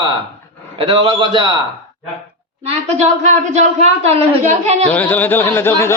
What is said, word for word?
এতে বাবা গজা না একটা জল খাও একটা জল খাও তাহলে হয়ে যাবে জল জল জল জল জল